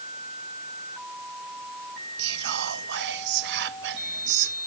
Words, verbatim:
It always happens.